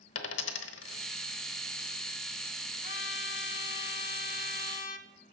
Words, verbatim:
(no speech)